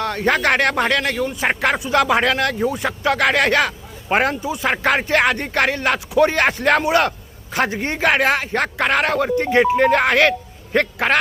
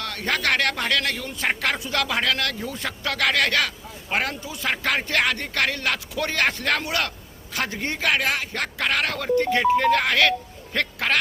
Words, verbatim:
ह्या गाड्या भाड्यानं घेऊन सरकार सुद्धा भाड्यानं घेऊ शकतं गाड्या ह्या, परंतु सरकारचे अधिकारी लाचखोरी असल्यामुळं खाजगी गाड्या ह्या करारावरती घेतलेल्या आहेत. हे करार